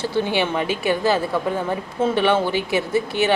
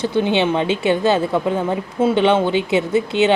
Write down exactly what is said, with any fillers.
துணியை மடிக்கிறது, அதுக்கப்புறம் இந்த மாதிரி பூண்டுலாம் உரிக்கிறது, கீரை